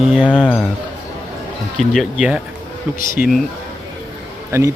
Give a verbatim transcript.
เนี่ยของกินเยอะแยะลูกชิ้นอันนี้